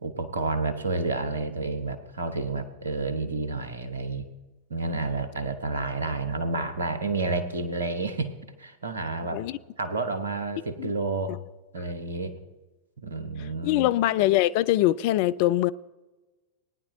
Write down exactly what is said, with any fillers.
อุปกรณ์แบบช่วยเหลืออะไรตัวเองแบบเข้าถึงแบบเออดีๆหน่อยอะไรอย่างงี้งั้นอาจจะอาจจะอันตรายได้นะลำบากได้ไม่มีอะไรกินอะไรอย่างงี้ต้องหาแบบยิ่งขับรถออกมาสิบกิโลอะไรอย่างงี้อืมยิ่งโรงพยาบาลใหญ่ๆก็จะอยู่แค่ในตัวเมือง